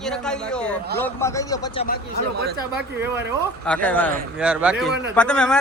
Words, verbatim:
Blog માં કહી દો પચાસ બાકી છે, પચાસ બાકી વ્યવહાર હો. આ કઈ યાર બાકી તમે